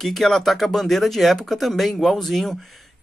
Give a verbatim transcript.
aqui que ela tá com a bandeira de época também, igualzinho.